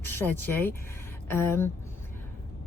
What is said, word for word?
trzeciej.